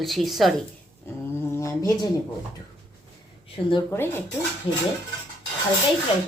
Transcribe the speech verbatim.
বলছি সরি ভেজে নেব, একটু সুন্দর করে একটু ভেজে হালকাই ফ্রাই